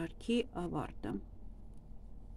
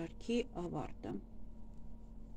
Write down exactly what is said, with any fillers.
ki avardım.